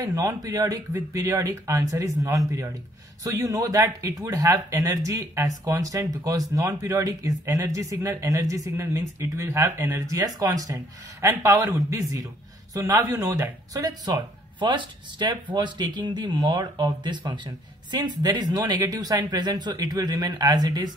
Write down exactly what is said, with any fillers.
non-periodic with periodic, answer is non-periodic. So you know that it would have energy as constant, because non-periodic is energy signal. Energy signal means it will have energy as constant and power would be zero. So now you know that. So let's solve. First step was taking the mod of this function. Since there is no negative sign present, so it will remain as it is.